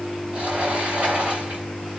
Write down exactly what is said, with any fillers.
(no speech)